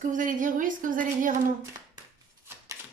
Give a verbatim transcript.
que vous allez dire oui? Est-ce que vous allez dire non?